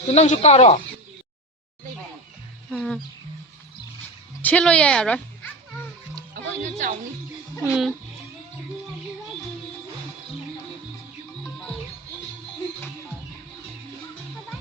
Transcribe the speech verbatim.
Nang suka rồi. Chết lôi à rồi. Ừ.